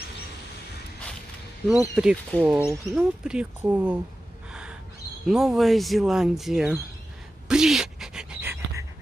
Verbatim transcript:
Ну, прикол, ну, прикол. Новая Зеландия. При...